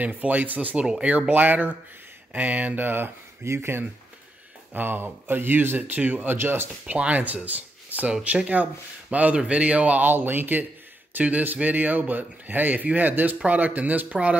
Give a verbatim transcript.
inflates this little air bladder, and uh, you can uh, use it to adjust appliances. So check out my other video. I'll link it to this video. But hey, if you had this product and this product,